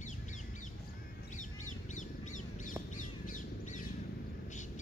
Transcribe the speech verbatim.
(no speech)